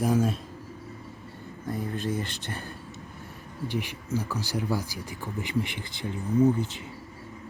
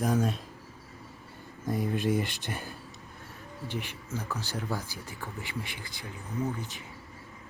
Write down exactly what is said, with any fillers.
dane najwyżej jeszcze gdzieś na konserwację, tylko byśmy się chcieli umówić.